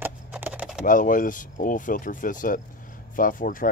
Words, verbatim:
By the way, this oil filter fits that five four track